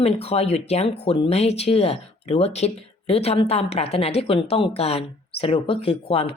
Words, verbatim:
มันคอยหยุดยั้งคุณไม่ให้เชื่อหรือว่าคิดหรือทำตามปรารถนาที่คุณต้องการสรุปก็คือความ